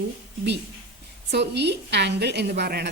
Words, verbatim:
B. So ഈ angle എന്ന് പറയുന്നത്